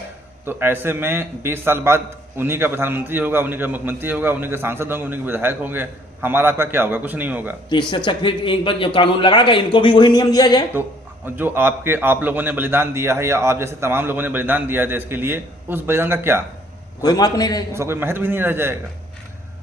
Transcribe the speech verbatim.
तो ऐसे में बीस साल बाद उन्हीं का प्रधानमंत्री होगा, उन्हीं का मुख्यमंत्री होगा, उन्हीं के सांसद होंगे, उन्हीं के विधायक होंगे, हमारा आपका क्या होगा? कुछ नहीं होगा। तो इससे अच्छा फिर एक बार जो कानून लगा गया इनको भी वही नियम दिया जाए। तो जो आपके आप लोगों ने बलिदान दिया है या आप जैसे तमाम लोगों ने बलिदान दिया है देश के लिए, उस बलिदान का क्या कोई महत्व नहीं रहेगा, उसका कोई महत्व भी नहीं रह जाएगा।